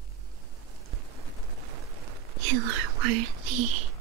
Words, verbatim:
You are worthy.